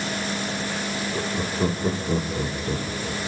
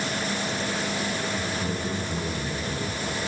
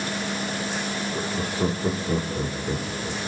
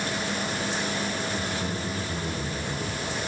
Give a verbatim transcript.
(no speech)